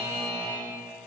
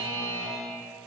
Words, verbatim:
(no speech)